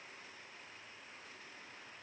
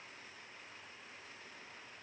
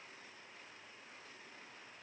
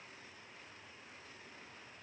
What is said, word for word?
(no speech)